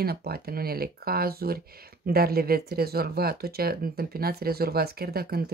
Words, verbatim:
poate în unele cazuri, dar le veți rezolva. Tot ce întâmpinați, rezolvați. Chiar dacă